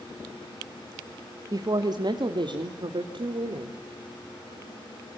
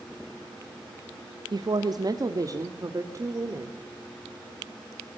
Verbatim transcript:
Before his mental vision hovered two women.